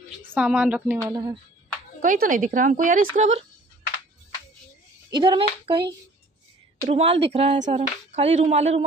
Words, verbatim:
सामान रखने वाला है। कहीं तो नहीं दिख रहा हमको यार स्क्रबर, इधर में कहीं रुमाल दिख रहा है सारा, खाली रुमाल रुमाल